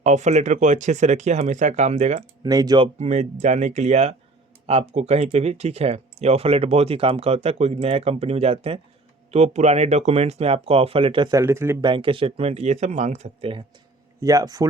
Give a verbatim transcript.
Offer letter को अच्छे से रखिए, हमेशा काम देगा नई जॉब में जाने के लिए आपको कहीं पे भी, ठीक है। ये ऑफ़र लेटर बहुत ही काम का होता है। कोई नया कंपनी में जाते हैं तो पुराने डॉक्यूमेंट्स में आपको offer letter, salary slip, bank statement ये सब मांग सकते हैं, या फुल